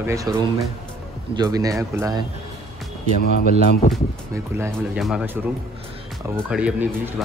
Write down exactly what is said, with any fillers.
गए शोरूम में जो भी नया खुला है यामाहा बलरामपुर में खुला है, मतलब यामाहा का शोरूम। और वो खड़ी अपनी बीच